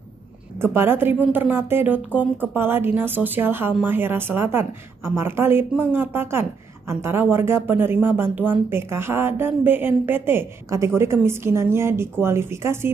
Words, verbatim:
Kepada Tribun Ternate titik com, Kepala Dinas Sosial Halmahera Selatan, Amar Talib, mengatakan antara warga penerima bantuan P K H dan B N P T, kategori kemiskinannya dikualifikasi